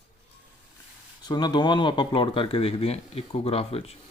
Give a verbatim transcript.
ਸੋ ਇਹਨਾਂ ਦੋਵਾਂ ਨੂੰ ਆਪਾਂ ਪਲਾਟ ਕਰਕੇ ਦੇਖਦੇ ਹਾਂ ਇੱਕੋ ਗ੍ਰਾਫ ਵਿੱਚ।